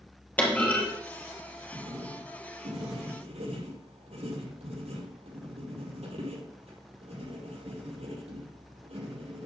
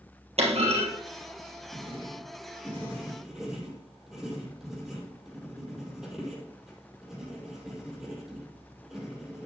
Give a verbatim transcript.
(no speech)